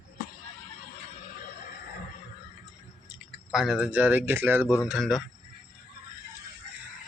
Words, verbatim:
पाण्याचा जार एक घेतला भरून थंड.